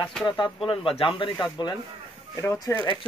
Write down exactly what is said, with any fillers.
কাজ করা তাঁত বলেন বা জামদানি তাঁত বলেন, এটা হচ্ছে